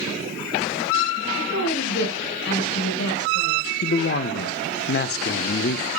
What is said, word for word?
The one masculine leaf.